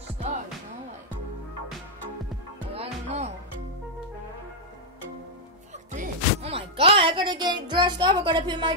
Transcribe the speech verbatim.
stars, you know? Like, like, I don't know. Fuck this. Oh my god, I gotta get dressed up. I gotta put my